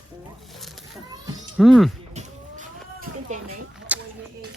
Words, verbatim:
Hmm.